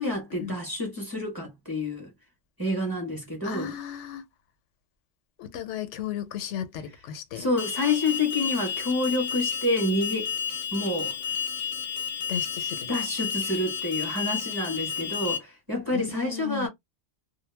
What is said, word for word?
うやって脱出するかっていう映画なんですけど、ああ、お互い協力し合ったりとかして、そう、最終的には協力して逃げ、もう脱出する。脱出するっていう話なんですけど、やっぱり最初は